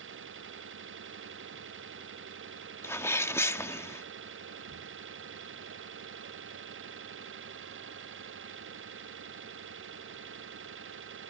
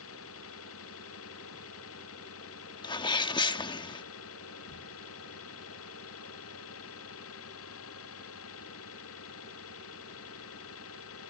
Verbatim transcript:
(no speech)